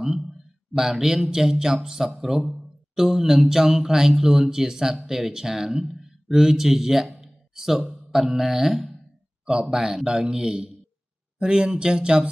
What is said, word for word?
bà riêng che chọc sọc group tu nâng trong khai khuôn chia sạch tê chán rư chia dạ sụ bàn ná có bản đòi nghỉ riêng che chọc